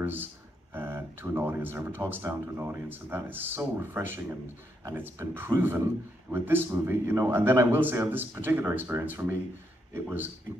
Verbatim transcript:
uh, to an audience, never talks down to an audience, and that is so refreshing, and, and it's been proven with this movie, you know. And then I will say on this particular experience, for me, it was